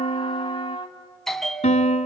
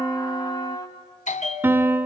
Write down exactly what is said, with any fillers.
(no speech)